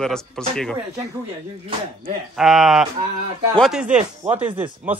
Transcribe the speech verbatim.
Zaraz polskiego. Dziękuję, dziękuję, dziękuję. Uh, what is this? What is this? Mos